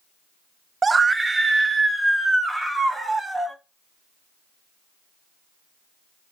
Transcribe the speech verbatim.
(no speech)